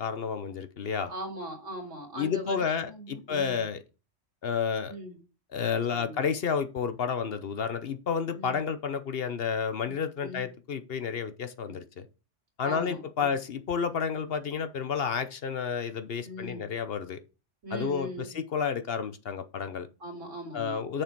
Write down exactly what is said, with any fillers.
காரணமா அமைஞ்சிருக்கு இல்லையா? ஆமா, ஆமா. இது அந்த போக வருஷம் இப்ப ம், அ ம். அ ல சொல்லுங்க. கடைசியா இப்போ ஒரு படம் வந்தது. உதாரணத்துக்கு இப்ப வந்து ம், படங்கள் பண்ணக்கூடிய அந்த மணிரத்னம் ம். டயத்துக்கும் இப்பயும் நெறைய வித்தியாசம் வந்துருச்சு. ஆனாலும் ஆமா. இப்ப ப ஸ் இப்போ உள்ள படங்கள் பார்த்தீங்கன்னா, பெரும்பாலும் ஆக்ஷன இத பேஸ் பண்ணி ம், நெறையா வருது. ம், அதுவும் இப்ப ம். சீக்வலா எடுக்க ஆரம்பிச்சுட்டாங்க படங்கள். ஆமா, ஆமா, அ ஆமா. உதா